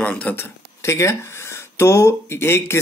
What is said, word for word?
Month था, ठीक है। तो एक